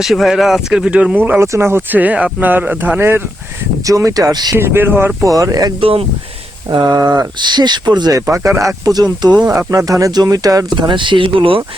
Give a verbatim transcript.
চাষি ভাইরা, আজকের ভিডিওর মূল আলোচনা হচ্ছে আপনার ধানের জমিটার শীষ বের হওয়ার পর একদম শেষ পর্যায়ে পাকার আগ পর্যন্ত আপনার ধানের জমিটার ধানের শীষগুলো